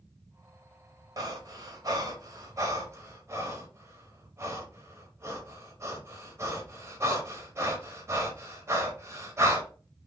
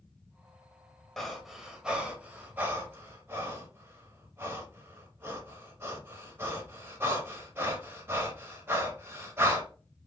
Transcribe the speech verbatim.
(no speech)